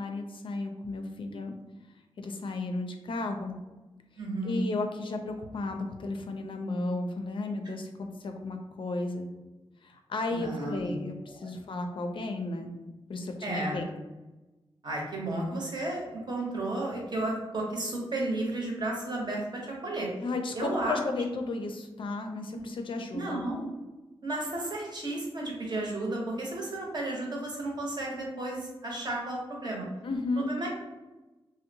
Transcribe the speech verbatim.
marido saiu com meu filho, eles saíram de carro, e eu Uhum. aqui já preocupada com o telefone na mão, falei: "Ai meu Deus, se acontecer alguma coisa". Aí eu falei: Não. "Eu preciso falar com alguém, né", por isso eu te É. liguei. Ai, que bom que você encontrou e que eu tô aqui super livre, de braços abertos para te acolher. Ai, Eu desculpa que eu acho joguei tudo isso, tá, mas eu preciso de ajuda. Não, mas tá certíssima de pedir ajuda, porque se você não pede ajuda, você não consegue depois achar qual é o problema. O Uhum. problema é